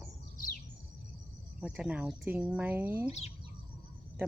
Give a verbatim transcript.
ว่าจะหนาวจริงไหมแต่